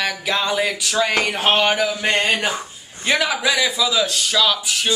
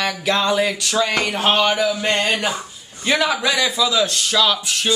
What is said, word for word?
Garlic train harder men. You're not ready for the sharpshooter.